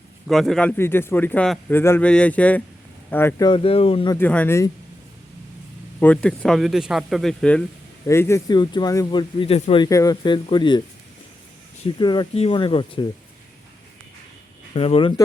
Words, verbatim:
গতকাল P test পরীক্ষা result বেরিয়েছে, একটাতেও উন্নতি হয়নি, প্রত্যেক সাবজেক্টে সাতটাতেই ফেল। এইচএসসি উচ্চ মাধ্যমিক পি টেস্ট পরীক্ষায় ফেল করিয়ে শিক্ষকরা কী মনে করছে বলুন তো।